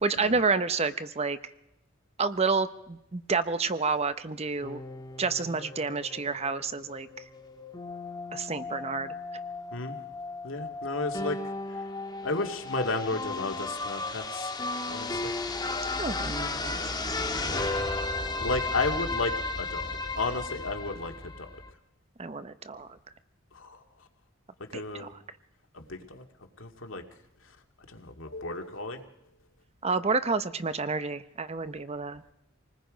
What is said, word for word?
which I've never understood because, like, a little devil chihuahua can do just as much damage to your house as, like, a Saint Bernard. Mm. Yeah, no, it's like, I wish my landlord allowed us to have pets, honestly. Oh. Like, I would like a dog. Honestly, I would like a dog. I want a dog. A like big a, dog. A big dog? I'll go for, like, I don't know, a border collie? Uh, border collies have too much energy. I wouldn't be able to